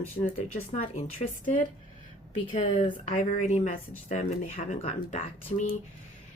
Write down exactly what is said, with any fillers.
that they're just not interested, because I've already messaged them and they haven't gotten back to me.